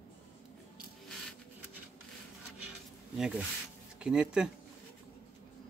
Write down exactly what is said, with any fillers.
Niente, schinette.